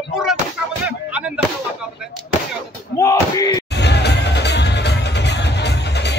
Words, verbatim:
पूर्ण देशामध्ये आनंदाचं वातावरण आहे. मोदी